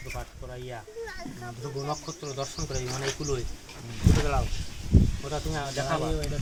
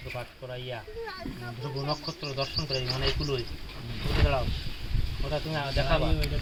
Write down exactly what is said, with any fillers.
পাঠ করাইয়া ধ্রুব নক্ষত্র দর্শন করে মানে এগুলোই বুঝে গেলাম ওটা তুমি দেখাবা।